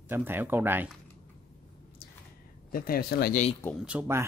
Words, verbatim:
tấm thẻo câu đài. Tiếp theo sẽ là dây cuộn số ba.